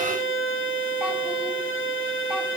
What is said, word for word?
(no speech)